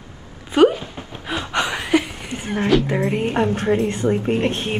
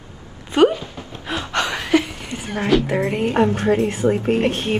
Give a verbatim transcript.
Food? It's nine thirty. I'm pretty sleepy. I keep